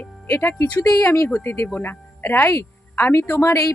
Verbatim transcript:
এটা কিছুতেই আমি হতে দেব না। রাই, আমি তোমার এই